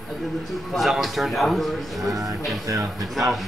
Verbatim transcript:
Is that one turned on? Uh, I can tell. It's no.